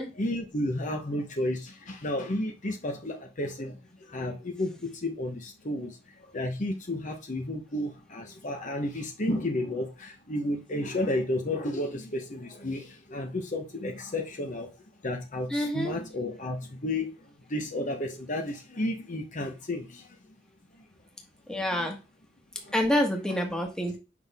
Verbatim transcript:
He will have no choice. Now, he this particular person have even put him on his toes that he too have to even go as far. And if he's thinking enough, he will ensure that he does not do what this person is doing and do something exceptional that Mm-hmm. outsmart or outweigh this other person. That is, if he can think. Yeah. And that's the thing about things.